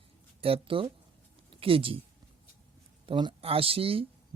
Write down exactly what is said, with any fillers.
এত কেজি, তার মানে আশি